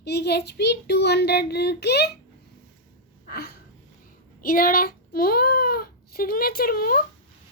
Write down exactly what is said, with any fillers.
இதுக்கு HP two hundred இருக்கு. இதோட மூ சிக்னேச்சர் மூ